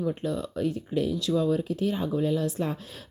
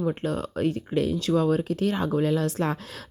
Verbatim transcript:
म्हटलं इकडे शिवावर किती रागवलेला असला